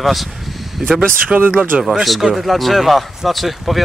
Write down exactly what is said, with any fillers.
I to bez szkody dla drzewa. Bez szkody dla drzewa, hmm. znaczy powiem